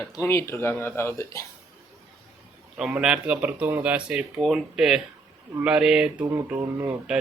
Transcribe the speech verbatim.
தூங்கிட்டு இருக்காங்க. அதாவது ரொம்ப நேரத்துக்கு அப்புறம் தூங்குதா, சரி போன்ட்டு உள்ளாரே தூங்கிட்டு ஒன்று விட்டா